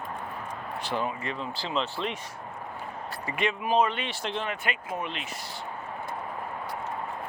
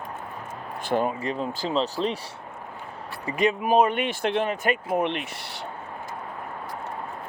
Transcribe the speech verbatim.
So don't give them too much leash. If you give them more leash, they're going to take more leash.